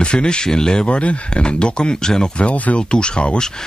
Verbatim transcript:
De finish in Leeuwarden en in Dokkum zijn nog wel veel toeschouwers.